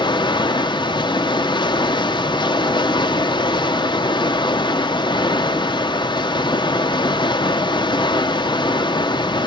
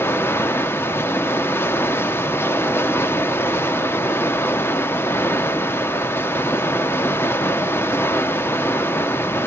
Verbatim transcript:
(no speech)